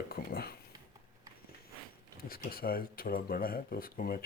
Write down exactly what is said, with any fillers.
रखूँगा। इसका साइज़ थोड़ा बड़ा है तो उसको मैं